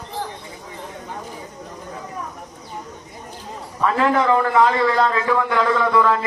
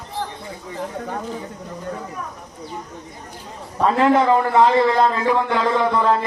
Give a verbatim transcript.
పన్నెండో రౌండ్ నాలుగు వేల రెండు వందల అడుగుల దూరాన్ని